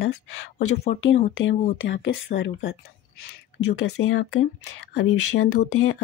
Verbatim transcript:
दस, और जो फोर्टीन होते हैं वो होते हैं आपके सर्वगत। जो कैसे हैं आपके अभिविषयंत होते हैं,